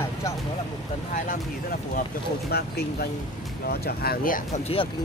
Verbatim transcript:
Tải trọng nó là một tấn hai mươi lăm thì rất là phù hợp cho khâu Trư Bát kinh doanh nó chở hàng nhẹ, thậm chí là kinh